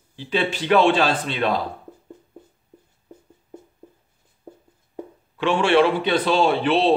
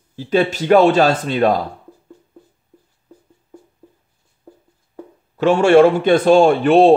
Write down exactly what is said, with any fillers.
이때 B가 오지 않습니다. 그러므로 여러분께서 요